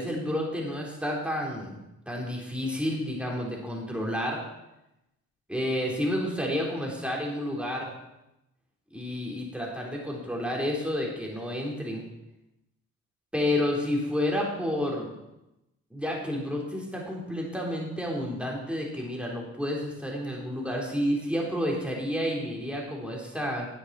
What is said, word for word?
El brote no está tan, tan difícil, digamos, de controlar. Eh, sí me gustaría como estar en un lugar y, y tratar de controlar eso de que no entren. Pero si fuera por, ya que el brote está completamente abundante de que, mira, no puedes estar en algún lugar, sí, sí aprovecharía y me iría como esta